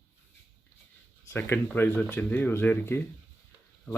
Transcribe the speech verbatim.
Second prize వచ్చింది ఉజేర్కి.